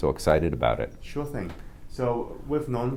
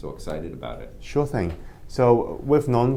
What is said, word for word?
So excited about it. Sure thing. So with non